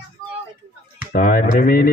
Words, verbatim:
ตายบริเวณ